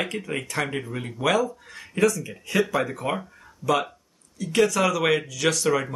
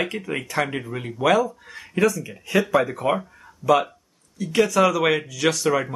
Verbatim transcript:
like it. They timed it really well. He doesn't get hit by the car, but he gets out of the way at just the right moment.